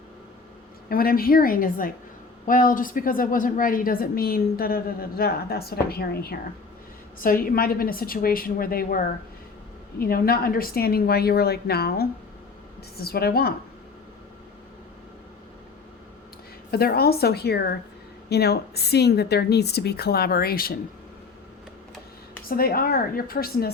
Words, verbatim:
And what I'm hearing is like, well, just because I wasn't ready doesn't mean da da da da da. That's what I'm hearing here. So it might have been a situation where they were, you know, not understanding why you were like, no, this is what I want. But they're also here, you know, seeing that there needs to be collaboration. So they are, your person is